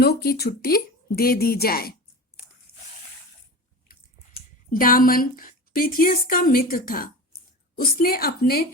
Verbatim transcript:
की छुट्टी दे दी जाए। डामन पीथियस का मित्र था। उसने अपने